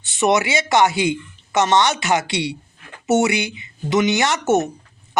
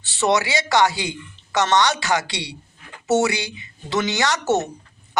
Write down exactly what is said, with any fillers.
शौर्य का ही कमाल था कि पूरी दुनिया को